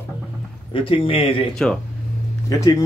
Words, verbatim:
Getting me, Joe. Getting